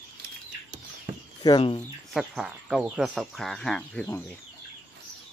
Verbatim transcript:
เครื่องซักผ้าเก่าเครื่องซักผ้าห่างพี่น้องเลย